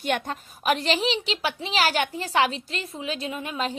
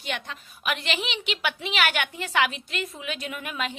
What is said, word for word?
किया था। और यही इनकी पत्नी आ जाती है सावित्री फूले, जिन्होंने